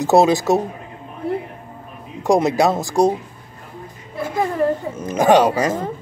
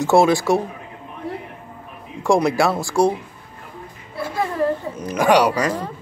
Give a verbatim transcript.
You call this school? Hmm? You call McDonald's school? No, man.